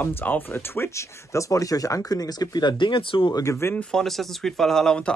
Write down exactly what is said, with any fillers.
Abend auf Twitch. Das wollte ich euch ankündigen. Es gibt wieder Dinge zu gewinnen von Assassin's Creed Valhalla unter